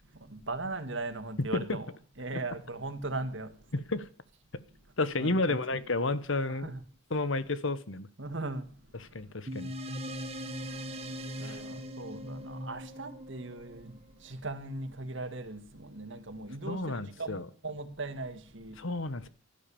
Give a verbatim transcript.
バカなんじゃないの本当言われても。いやいや、これ本当なんだよ。確かに今でもなんかワンチャンそのままいけそうですね。確かに確かに。そうだな。明日っていう時間に限られるですもんね。なんかもう移動してる時間ももったいないし。そうなんです。